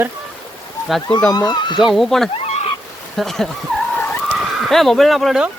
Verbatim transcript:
રાજકોટ ગામમાં જો હું પણ એ મોબાઈલ ના પલડ્યો